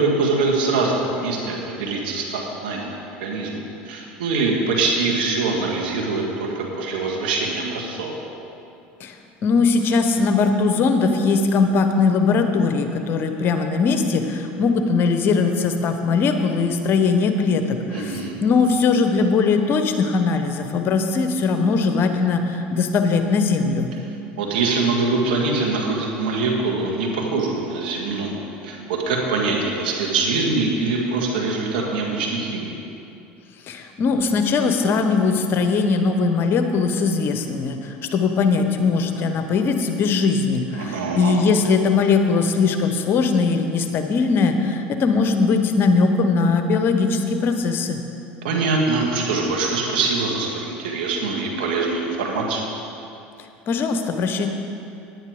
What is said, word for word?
позволяют сразу вместе определить состав найденных организмов, ну или почти все анализируют только после возвращения образцов. Ну, сейчас на борту зондов есть компактные лаборатории, которые прямо на месте могут анализировать состав молекул и строение клеток. Но все же для более точных анализов образцы все равно желательно доставлять на Землю. Вот если на другой планете находят молекулу, не похожую на земную, вот как понять, это след жизни или просто результат необычной химии? Ну, сначала сравнивают строение новой молекулы с известными, чтобы понять, может ли она появиться без жизни. И если эта молекула слишком сложная или нестабильная, это может быть намеком на биологические процессы. Понятно. Что же, большое спасибо за столь интересную и полезную информацию. Пожалуйста, обращайтесь.